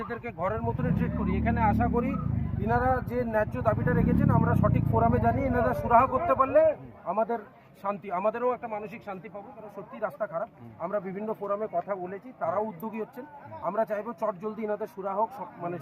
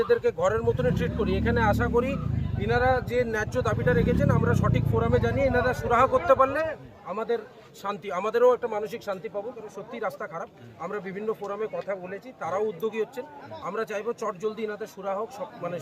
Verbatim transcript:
এদেরকে ঘরের মতনই ট্রিট করি। এখানে আশা করি ইনারা যে ন্যায্য দাবিটা রেখেছেন আমরা সঠিক ফোরামে জানিয়ে এনারা সুরাহা করতে পারলে আমাদের শান্তি, আমাদেরও একটা মানসিক শান্তি পাবো। কারণ সত্যি রাস্তা খারাপ, আমরা বিভিন্ন ফোরামে কথা বলেছি, তারাও উদ্যোগী হচ্ছেন। আমরা চাইবো চট জলদি এনাদের সুরাহা হোক, সব মানে